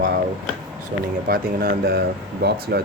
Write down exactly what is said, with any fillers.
Wow. So நீங்கள் பார்த்தீங்கன்னா அந்த பாக்ஸில்